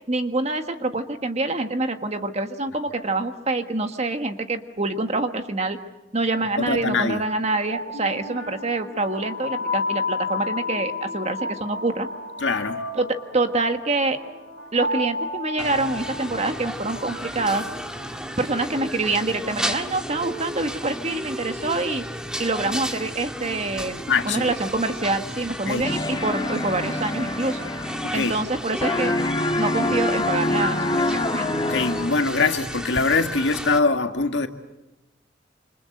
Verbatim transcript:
Ninguna de esas propuestas que envié la gente me respondió, porque a veces son como que trabajos fake, no sé, gente que publica un trabajo que al final no llaman a No nadie, trata a no nadie. contratan a nadie. O sea, eso me parece fraudulento y la, aplica- y la plataforma tiene que asegurarse que eso no ocurra. Claro. Total, total que los clientes que me llegaron en estas temporadas que me fueron complicadas, personas que me escribían directamente, ah, no, estaba buscando, vi tu perfil y me interesó y, y logramos hacer este Ah, una sí. relación comercial, sí, me fue muy bien y, y por, y por varios años incluso. Ok. Entonces, por eso es que no confío en pagar la suscripción. Ok, bueno, gracias, porque la verdad es que yo he estado a punto de